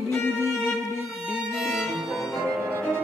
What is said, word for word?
(no speech)